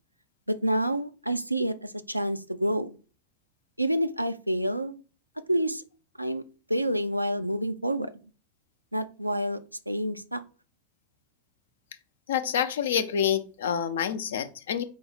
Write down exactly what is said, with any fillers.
But now I see it as a chance to grow. Even if I fail, at least I'm failing while moving forward, not while staying stuck. That's actually a great uh, mindset. And you